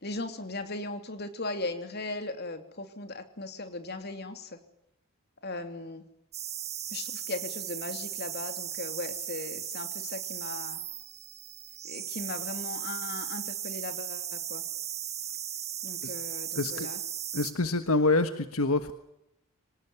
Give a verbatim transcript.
Les gens sont bienveillants autour de toi. Il y a une réelle, euh, profonde atmosphère de bienveillance. Euh, je trouve qu'il y a quelque chose de magique là-bas. Donc, euh, ouais, c'est, c'est un peu ça qui m'a, qui m'a vraiment un, interpellée là-bas, quoi. Donc, euh, donc est-ce voilà. Que, est-ce que c'est un voyage que tu referas?